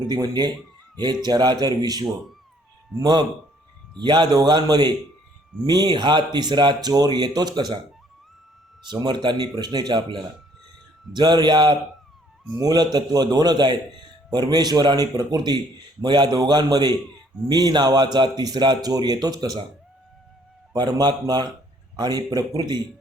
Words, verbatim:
प्रकृती म्हणजे हे चराचर विश्व. मग या दोघांमध्ये मी हा तिसरा चोर येतोच कसा? समर्थांनी प्रश्न विचारला आपल्याला. जर या मूलतत्व दोनच आहेत, परमेश्वर आणि प्रकृती, मग या दोघांमध्ये मी नावाचा तिसरा चोर येतोच कसा? परमात्मा आणि प्रकृती